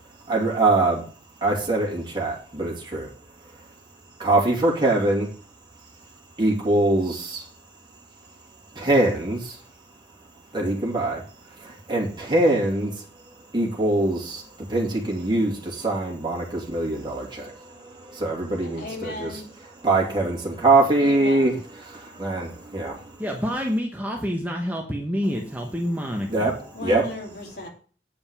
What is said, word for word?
I'd, uh, I said it in chat, but it's true. Coffee for Kevin equals pens that he can buy, and pens equals the pens he can use to sign Monica's million dollar check. So everybody needs Amen. to just buy Kevin some coffee, and you know. Yeah, buying me coffee is not helping me; it's helping Monica. Yep. Yep. one hundred percent.